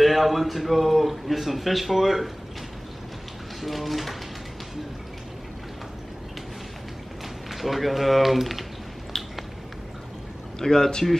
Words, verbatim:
Today I went to go get some fish for it. So, so I got um, I got two